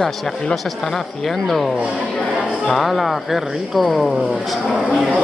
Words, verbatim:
Si aquí los están haciendo. ¡Hala, qué ricos!